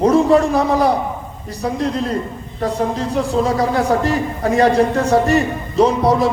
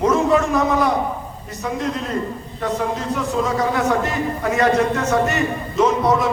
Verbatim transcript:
मोडून काढून आम्हाला ही संधी दिली, त्या संधीचं सोनं करण्यासाठी आणि या जनतेसाठी दोन पावलं